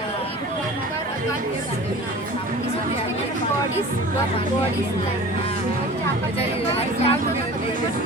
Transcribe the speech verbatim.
bodies bodies like